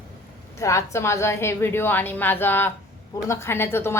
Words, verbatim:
तर आजचं माझा हे व्हिडिओ आणि माझा पूर्ण खाण्याचा तुम्हाला